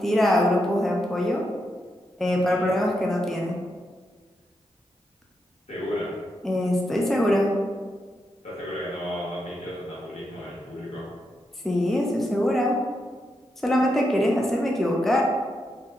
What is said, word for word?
tira a grupos de apoyo eh, para problemas que no tiene. ¿Segura? Eh, estoy segura. ¿Estás segura que no, no fingió sonambulismo en el público? Sí, estoy segura. Solamente querés hacerme equivocar.